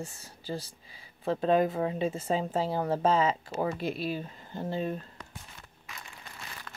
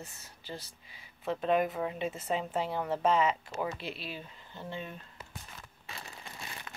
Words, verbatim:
Just flip it over and do the same thing on the back, or get you a new